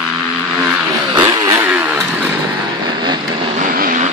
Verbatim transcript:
(no speech)